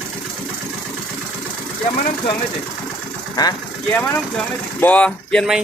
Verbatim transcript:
เกียร์มันน้ำเครื่องเลยสิฮะเกียร์มันน้ำเครื่องเลยสิบ่เปลี่ยนไหม